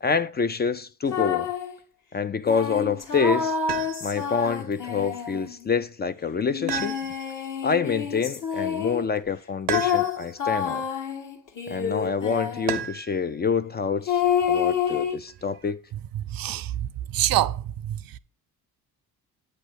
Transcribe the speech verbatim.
and precious to go on. And because all of this, my bond with her feels less like a relationship I maintain and more like a foundation I stand on. And now I want you to share your thoughts about uh, this topic. Sure.